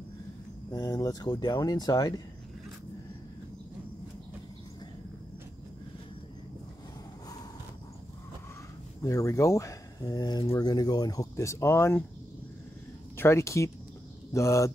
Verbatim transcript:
And let's go down inside. There we go. And we're going to go and hook this on. Try to keep the